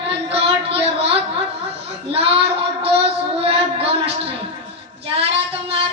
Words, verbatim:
incurred your wrath, nor of those who have gone astray. যারা তোমার